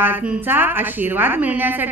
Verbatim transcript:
आजींचा आशीर्वाद मिळण्यासाठी